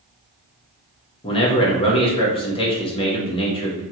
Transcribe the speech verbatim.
Whenever an erroneous representation is made of the nature